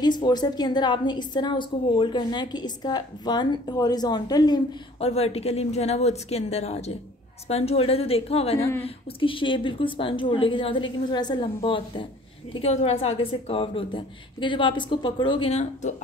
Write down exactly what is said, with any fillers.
इस फोर्सेप्स के अंदर आपने इस तरह उसको होल्ड करना है कि इसका वन हॉरिजॉन्टल लिम्ब और वर्टिकल लिम्ब जो है ना वो इसके अंदर आ जाए। स्पंज होल्डर जो देखा हुआ है ना, उसकी शेप बिल्कुल स्पंज होल्डर की तरह होता है, लेकिन वो थोड़ा सा लंबा होता है, ठीक है, और थोड़ा सा आगे से कर्व्ड होता है, ठीक है। जब आप इसको पकड़ोगे ना तो